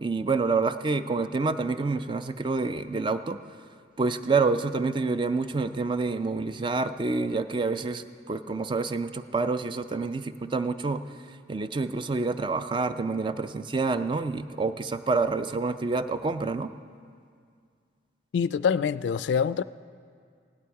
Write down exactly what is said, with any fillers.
Y bueno, la verdad es que con el tema también que me mencionaste, creo, de- del auto, pues claro, eso también te ayudaría mucho en el tema de movilizarte, ya que a veces, pues como sabes, hay muchos paros y eso también dificulta mucho el hecho incluso de ir a trabajar de manera presencial, ¿no? Y, o quizás para realizar alguna actividad o compra, ¿no? Y totalmente, o sea, un